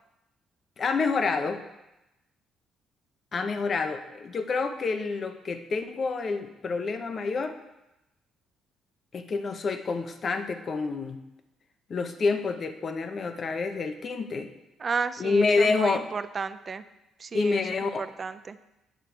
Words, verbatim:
ha mejorado, ha mejorado. Yo creo que lo que tengo, el problema mayor, es que no soy constante con los tiempos de ponerme otra vez el tinte. Ah, sí, y me eso dejo, es muy importante. Sí, y me es dejo, importante.